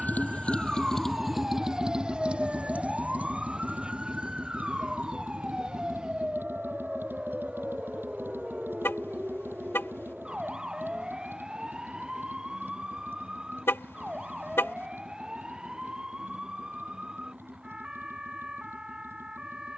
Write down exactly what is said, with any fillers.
(no speech)